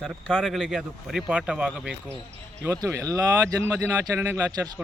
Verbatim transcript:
ಸರ್ಕಾರಗಳಿಗೆ ಅದು ಪರಿಪಾಠವಾಗಬೇಕು. ಇವತ್ತು ಎಲ್ಲ ಜನ್ಮದಿನಾಚರಣೆಗಳು ಆಚರಿಸ್ಕೊಂಡು